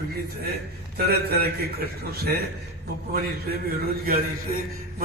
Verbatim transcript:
पीड़ित है, तरह तरह के कष्टों से, भुखमरी से, बेरोजगारी से